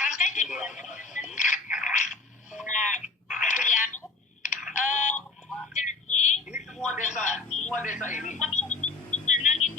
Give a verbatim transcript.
Rangkai jadi nah kemudian uh, jadi ini semua desa semua desa ini